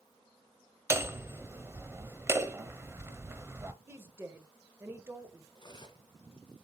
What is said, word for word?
He's dead. And he told me.